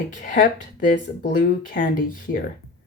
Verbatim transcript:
I kept this blue candy here.